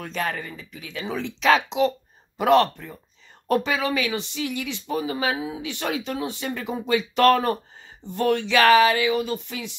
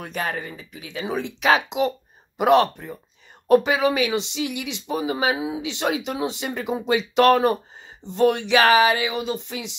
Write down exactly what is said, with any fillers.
volgare rende più ridere, non li cacco proprio, o perlomeno sì, gli rispondo, ma di solito non sempre con quel tono volgare o offensivo